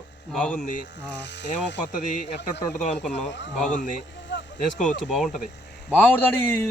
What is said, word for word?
బాగుంది. ఏమో కొత్తది ఎట్టట్టు ఉంటుందో అనుకున్నాం, బాగుంది, వేసుకోవచ్చు, బాగుంటది బాగుంటుంది.